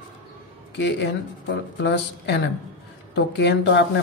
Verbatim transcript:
के N plus N M. तो के एन तो आपने